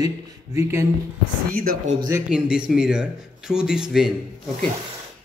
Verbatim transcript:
we can see the object in this mirror through this vein. Okay,